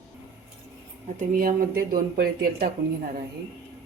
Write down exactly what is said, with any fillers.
आता मी यामध्ये दोन पळी तेल टाकून घेणार आहे.